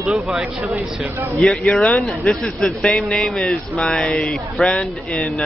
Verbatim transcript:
Actually, so. Your, your own? This is the same name as my friend in